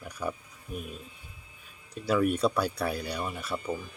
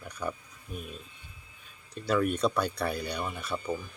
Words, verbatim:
นะครับนี่เทคโนโลยีก็ไปไกลแล้วนะครับผม